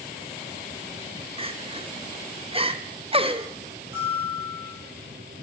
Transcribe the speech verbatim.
(no speech)